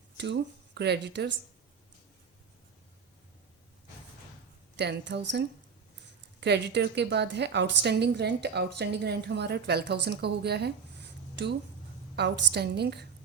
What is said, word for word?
to creditors ten thousand, creditor के बाद है आउटस्टैंडिंग रेंट, आउटस्टैंडिंग रेंट हमारा ट्वेल्व थाउजेंड का हो गया है, टू आउटस्टैंडिंग